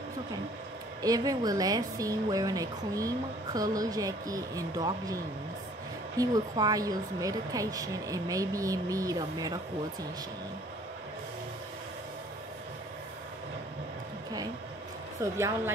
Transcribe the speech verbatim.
It's okay. Evan was last seen wearing a cream color jacket and dark jeans. He requires medication and may be in need of medical attention. Okay, so if y'all like